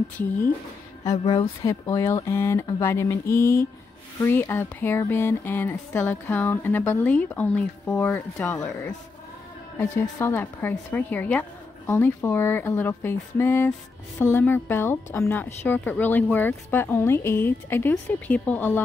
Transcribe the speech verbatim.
tea, a rose hip oil, and vitamin E, free of paraben and silicone, and I believe only four dollars. I just saw that price right here. Yep, only for a little face mist. Slimmer belt, I'm not sure if it really works, but only eight. I do see people a lot